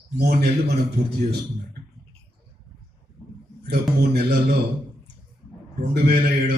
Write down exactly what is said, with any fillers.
మూడు నెలలు మనం పూర్తి చేసుకున్నట్టు. అంటే మూడు నెలల్లో రెండు వేల ఏడు